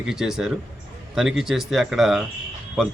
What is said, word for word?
తనిఖీ చేశారు. తనిఖీ చేస్తే అక్కడ కొంత